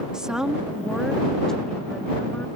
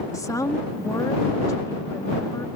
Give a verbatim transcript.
Some words to be remembered